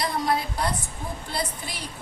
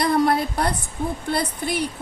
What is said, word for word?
हमारे पास two plus three